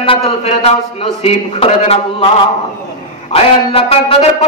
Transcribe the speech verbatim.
জান্নাতুল ফেরদাউস নসিব করে দেন আল্লাহ। আয় আল্লাহ পাক তাদের